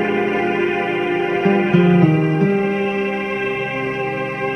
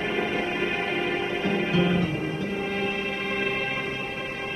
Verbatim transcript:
(no speech)